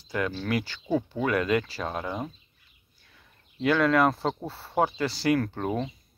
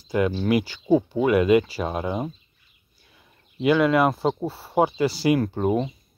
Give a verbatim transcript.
aceste mici cupule de ceară. Ele le-am făcut foarte simplu,